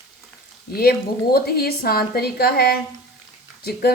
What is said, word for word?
ये बहुत ही आसान तरीका है चिकन